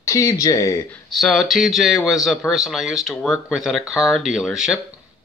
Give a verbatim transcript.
T J. So T J was a person I used to work with at a car dealership.